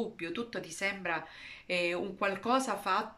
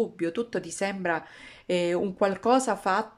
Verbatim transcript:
dubbio, tutto ti sembra eh, un qualcosa fatto